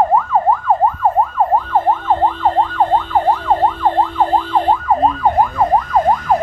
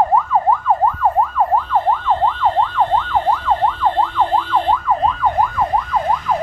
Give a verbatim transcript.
(no speech)